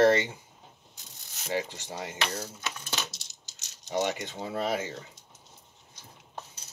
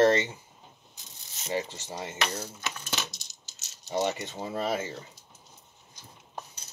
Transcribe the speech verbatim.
necklace thing here. I like this one right here.